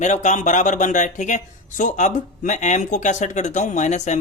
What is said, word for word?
मेरा काम बराबर बन रहा है, ठीक है। सो अब मैं एम को क्या सेट कर देता हूं, माइनस एम